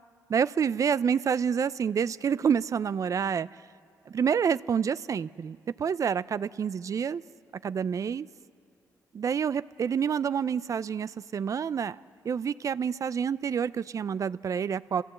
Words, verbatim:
Daí eu fui ver as mensagens assim, desde que ele começou a namorar, é primeiro ele respondia sempre, depois era a cada quinze dias, a cada mês. Daí eu rep ele me mandou uma mensagem essa semana, eu vi que a mensagem anterior que eu tinha mandado para ele, a qual